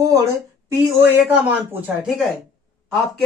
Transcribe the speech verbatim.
Code P O ए का मान पूछा है, ठीक है। आपके